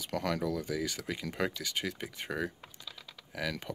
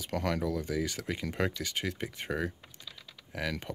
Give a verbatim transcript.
behind all of these that we can poke this toothpick through and pop